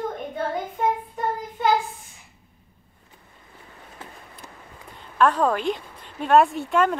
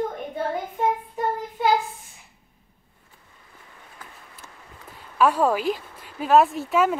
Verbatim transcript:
Et dans les fesses, dans les fesses. Ahoj, my vás vítáme